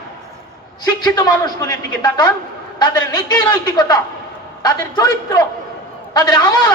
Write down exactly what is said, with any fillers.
শিক্ষিত মানুষগুলির দিকে তাকান, তাদের নীতি নৈতিকতা, তাদের চরিত্র, তাদের আমল